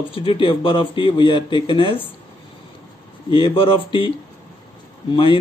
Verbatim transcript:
Substitute f bar of t we are taken as a bar of t minus